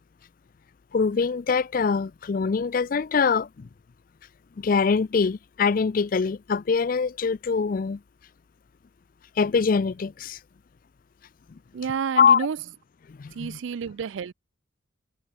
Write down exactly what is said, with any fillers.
proving that uh, cloning doesn't uh, guarantee identically appearance due to epigenetics. Yeah, and you know, C C lived a healthy